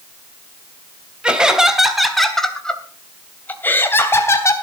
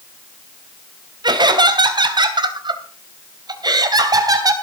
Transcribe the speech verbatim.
(no speech)